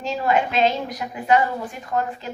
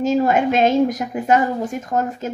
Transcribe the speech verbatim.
اتنين واربعين بشكل سهل وبسيط خالص كده.